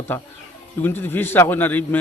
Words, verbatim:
কথা এগুলো যদি ফিস রাখো না রিব